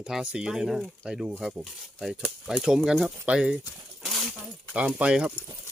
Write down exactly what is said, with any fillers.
ทาสีเลยนะไปดูครับผมไปไปชมกันครับไปตามไปครับ